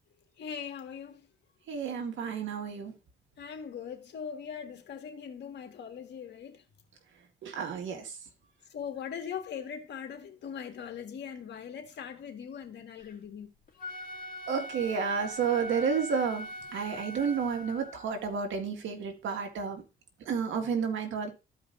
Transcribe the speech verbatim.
Hey, how are you? Hey, I'm fine. How are you? I'm good. So, we are discussing Hindu mythology, right? Uh, yes. So, what is your favorite part of Hindu mythology and why? Let's start with you and then I'll continue. Okay, uh, so there is, uh, I, I don't know, I've never thought about any favorite part um uh, of Hindu mythology.